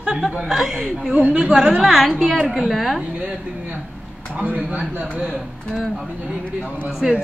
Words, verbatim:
உங்களுக்கு வரதெல்லாம் ஆன்ட்டியா இருக்குல்ல, நீங்களே எடுத்துக்கங்க. சரி